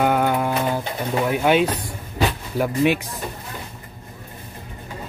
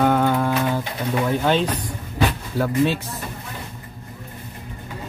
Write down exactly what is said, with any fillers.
At uh, tanduay ice, love mix.